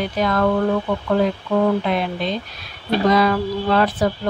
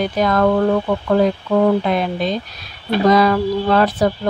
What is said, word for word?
అయితే ఆవులు కుక్కలు ఎక్కువ ఉంటాయండి. వాట్సాప్లో